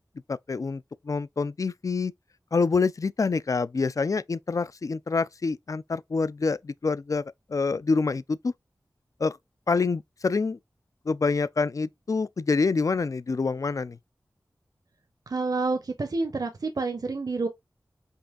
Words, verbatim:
Dipakai untuk nonton TV. Kalau boleh cerita nih, Kak, biasanya interaksi-interaksi antar keluarga di keluarga, eee, di rumah itu tuh, eee, paling sering kebanyakan itu kejadiannya di mana nih, di ruang mana nih? Kalau kita sih interaksi paling sering di ru